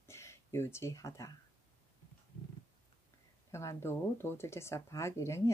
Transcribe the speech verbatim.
유지하다. 평안도 도절제사 박 일행이